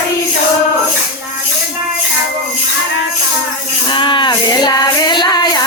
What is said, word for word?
વેલા વેલા